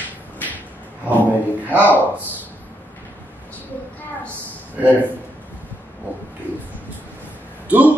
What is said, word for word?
How many cows? Two cows. F. Okay. Two